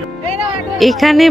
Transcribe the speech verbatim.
এখানে